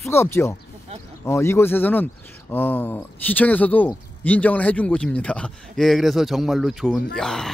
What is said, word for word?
수가 없죠. 어, 이곳에서는 어, 시청에서도 인정을 해준 곳입니다. 예, 그래서 정말로 좋은, 야.